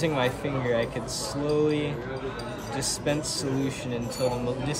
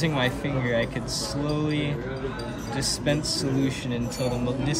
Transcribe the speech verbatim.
Using my finger, I could slowly dispense solution until the